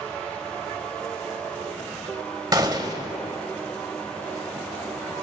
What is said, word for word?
(no speech)